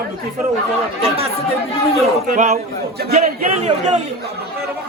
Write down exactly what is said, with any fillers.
waaw jëlal jëlal yow jëlal